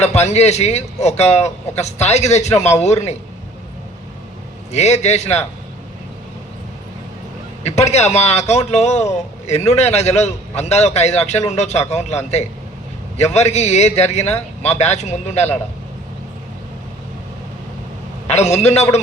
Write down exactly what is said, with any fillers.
పనిచేసి ఒక ఒక స్థాయికి తెచ్చిన మా ఊరిని ఏ చేసినా ఇప్పటికే మా అకౌంట్లో ఎన్నున్నాయో నాకు తెలియదు, అందాజ ఒక ఐదు లక్షలు ఉండొచ్చు అకౌంట్లో అంతే. ఎవరికి ఏ జరిగినా మా బ్యాచ్ ముందుండాలి. ఆడ ఆడ ముందున్నప్పుడు